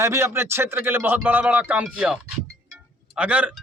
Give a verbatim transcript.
मैं भी अपने क्षेत्र के लिए बहुत बड़ा बड़ा काम किया। अगर